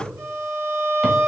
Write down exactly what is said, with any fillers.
(no speech)